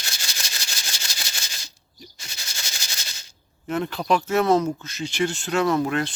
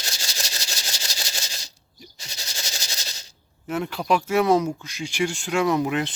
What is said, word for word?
Yani kapaklayamam bu kuşu. İçeri süremem buraya.